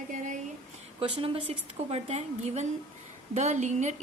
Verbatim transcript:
कह रहा है ये क्वेश्चन नंबर सिक्स को पढ़ते हैं। Given the linear